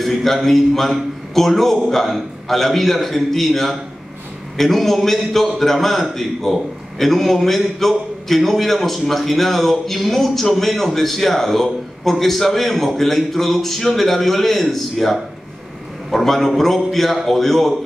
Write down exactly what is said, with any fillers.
Carl Nisman colocan a la vida argentina en un momento dramático, en un momento que no hubiéramos imaginado y mucho menos deseado, porque sabemos que la introducción de la violencia por mano propia o de otro